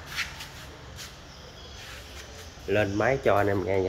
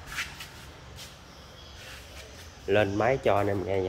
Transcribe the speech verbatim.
Lên máy cho anh em nghe nha.